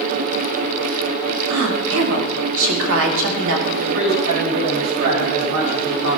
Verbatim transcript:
Ah, careful, she cried, jumping up with the fruit.